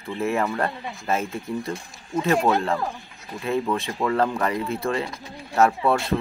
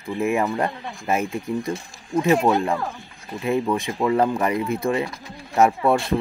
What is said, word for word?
তুলেই আমরা গাড়িতে কিন্তু উঠে পড়লাম, উঠেই বসে পড়লাম গাড়ির ভিতরে। তারপর